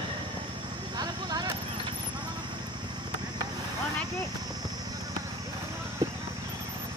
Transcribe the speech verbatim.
Oh, naik.